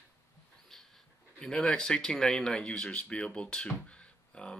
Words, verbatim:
In N X eighteen ninety-nine, users be able to um,